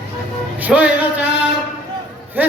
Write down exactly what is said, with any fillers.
স্বৈরাচার